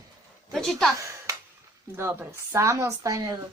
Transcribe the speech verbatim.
Значить так. Добре, саме останнє